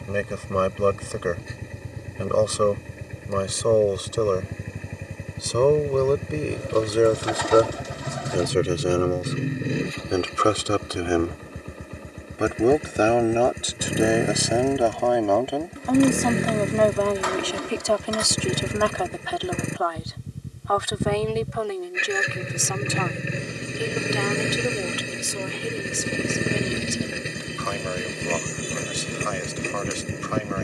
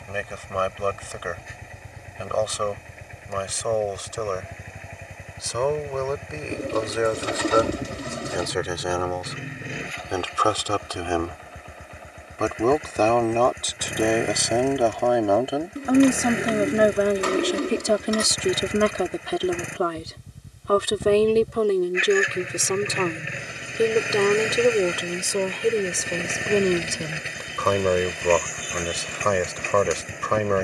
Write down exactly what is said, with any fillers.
maketh my blood thicker, and also my soul stiller. So will it be, O Zarathustra, answered his animals, and pressed up to him. But wilt thou not today ascend a high mountain? Only something of no value which I picked up in a street of Mecca, the peddler replied. After vainly pulling and jerking for some time, he looked down into the water and saw a hideous face grinning at him. Primary rock on this highest, hardest primary